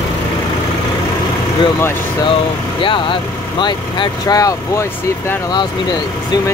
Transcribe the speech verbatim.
real much. So yeah, I might have to try out voice, see if that allows me to zoom in